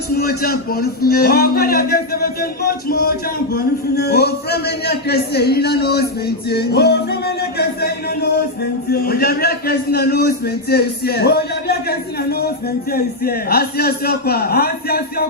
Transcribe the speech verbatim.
More champion for you. Oh, God, against seventeen, much more champion for you. Oh, from any case, in a nose maintain. Oh, from any case, in a nose maintain. Oh, you have a case in a nose maintain, yeah. Oh, you have a case in a nose maintain, yeah. As your supper. As your